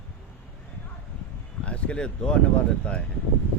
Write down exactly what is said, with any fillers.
इसके लिए दुआ निभा देता है।